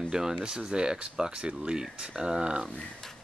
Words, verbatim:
I'm doing this is the Xbox Elite. Um,